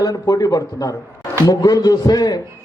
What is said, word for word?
పోటీ పడుతున్నారు. ముగ్గురు చూస్తే